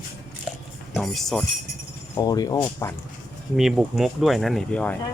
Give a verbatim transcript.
นมสดโอริโอปั่นมีบุกมุกด้วยนั่นนี่พี่อ้อย